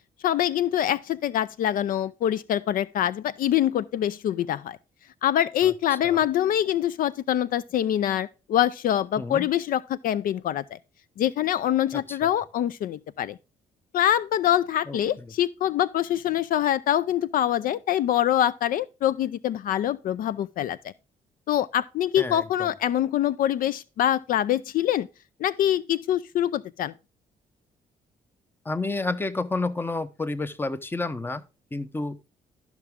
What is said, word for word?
সবাই কিন্তু একসাথে গাছ লাগানো, পরিষ্কার করার কাজ বা ইভেন্ট করতে বেশ সুবিধা হয়। আবার এই ক্লাবের আচ্ছা। মাধ্যমেই কিন্তু সচেতনতার সেমিনার, ওয়ার্কশপ বা হুম, পরিবেশ রক্ষা ক্যাম্পেইন করা যায়। যেখানে অন্য আচ্ছা। ছাত্ররাও অংশ নিতে পারে। ক্লাব বা দল থাকলে ওকে। শিক্ষক বা প্রশাসনের সহায়তাও কিন্তু পাওয়া যায়। তাই বড় আকারে প্রকৃতিতে ভালো প্রভাবও ফেলা যায়। তো আপনি কি হ্যাঁ, কখনো একদম। এমন কোনো পরিবেশ বা ক্লাবে ছিলেন? নাকি কিছু শুরু করতে চান? আমি আগে কখনো কোনো পরিবেশ ক্লাবে ছিলাম না। কিন্তু